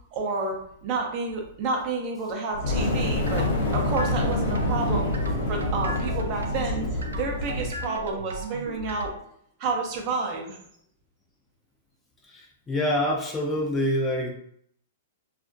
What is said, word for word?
or not being not being able to have T V, but of course that wasn't a problem for uh, people back then. Their biggest problem was figuring out how to survive. Yeah, absolutely. Like